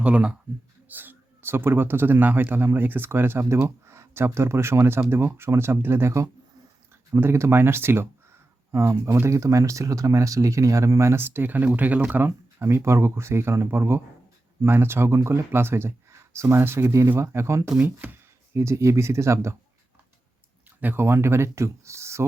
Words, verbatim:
হলো না। সো পরিবর্তন যদি না হয় তাহলে আমরা এক্স স্কোয়ারে চাপ দেবো, চাপ দেওয়ার পরে সমানে চাপ দেবো, সমানে চাপ দিলে দেখো আমাদের কিন্তু মাইনাস ছিল, আমাদের কিন্তু মাইনাস ছিল, সুতরাং মাইনাসটা লিখে নিই। আর আমি মাইনাসটা এখানে উঠে গেল কারণ আমি বর্গ করছি, এই কারণে বর্গ মাইনাস ছয় গুণ করলে প্লাস হয়ে যায়। সো মাইনাসটাকে দিয়ে নিবা। এখন তুমি এই যে এবিসিতে চাপ দাও, দেখো ওয়ান ডিভাইডেড টু। সো